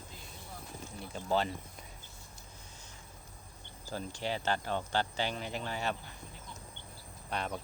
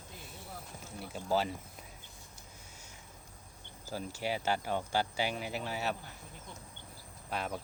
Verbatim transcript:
นี่กับบอลต้นแค่ตัดออกตัดแต่งในจังน้อยครับปลา